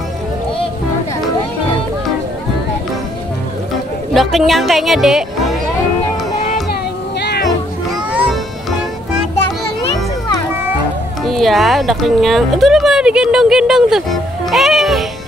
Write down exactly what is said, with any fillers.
Udah kenyang kayaknya, Dek. Iya, udah kenyang. Itu udah pada digendong-gendong tuh. Eh.